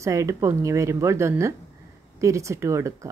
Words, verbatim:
Side പൊങ്ങി വരുമ്പോൾ ഇതൊന്ന് തിരിച്ചിട്ട് കൊടുക്കുക.